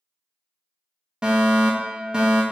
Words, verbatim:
(no speech)